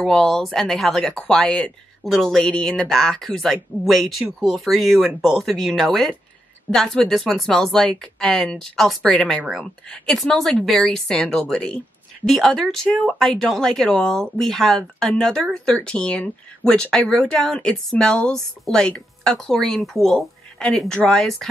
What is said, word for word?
walls, and they have like a quiet little lady in the back who's like way too cool for you and both of you know it. That's what this one smells like, and I'll spray it in my room. It smells like very sandalwoody. The other two, I don't like at all. We have another thirteen, which I wrote down, it smells like a chlorine pool, and it dries kind